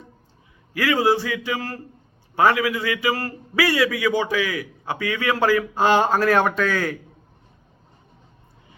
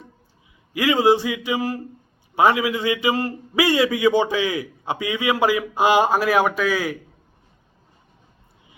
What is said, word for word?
ഇരുപത് സീറ്റും പാർലമെന്റ് സീറ്റും ബി ജെ പിക്ക് പോട്ടെ. അപ്പൊ ഇ വി എം പറയും ആ അങ്ങനെ ആവട്ടെ.